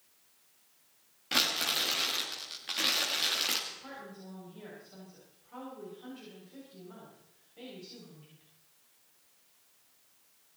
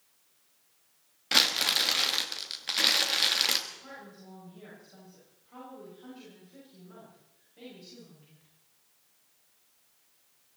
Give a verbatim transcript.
Apartments along here are expensive. Probably one hundred fifty a month, maybe two hundred.